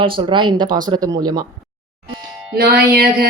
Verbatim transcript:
சொல்றா இந்த பாசுரத்து மூலியமா. நாயக